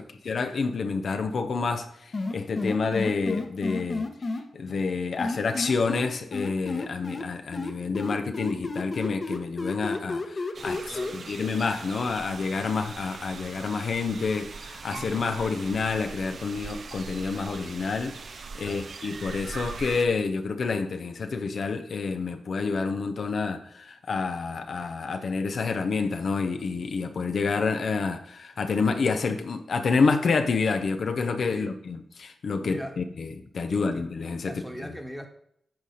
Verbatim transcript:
Quisiera implementar un poco más este tema de, de, de hacer acciones eh, a, a, a nivel de marketing digital que me, que me ayuden a, a, a expandirme más, ¿no? A, a, llegar a, más, a, a llegar a más gente, a ser más original, a crear contenido, contenido más original. Eh, y por eso que yo creo que la inteligencia artificial eh, me puede ayudar un montón a, a, a, a tener esas herramientas, ¿no? y, y, y a poder llegar a, a tener más, y a, hacer, a tener más creatividad, que yo creo que es lo que, lo que, lo que Mira, te, te ayuda la inteligencia artificial. Que me digas